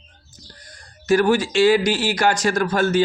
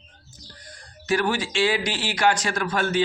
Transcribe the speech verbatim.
त्रिभुज A D E का क्षेत्रफल दिया